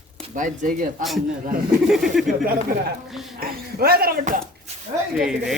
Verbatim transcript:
bike জায়গা পারুম না জানো ওই দাঁড়া বেটা